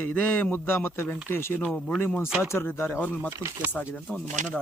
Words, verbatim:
ಇದೇ ಮುದ್ದಾ ಮತ್ತೆ ವೆಂಕಟೇಶ್ ಏನು ಮುರಳಿ ಮೋಹನ್ ಸಹಚರರಿದ್ದಾರೆ ಅವ್ರ ಮೇಲೆ ಮತ್ತೊಂದು ಕೇಸ್ ಆಗಿದೆ ಅಂತ ಒಂದು ಮಣ್ಣದ